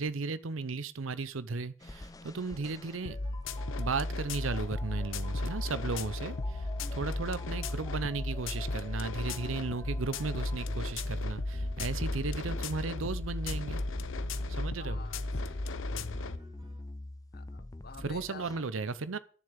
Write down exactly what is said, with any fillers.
धीरे धीरे तुम इंग्लिश तुम्हारी सुधरे तो तुम धीरे धीरे बात करनी चालू करना इन लोगों से ना, सब लोगों से थोड़ा थोड़ा अपना एक ग्रुप बनाने की कोशिश करना, धीरे धीरे इन लोगों के ग्रुप में घुसने की कोशिश करना। ऐसे ही धीरे धीरे तुम्हारे दोस्त बन जाएंगे, समझ रहे हो? फिर वो सब नॉर्मल हो जाएगा। फिर ना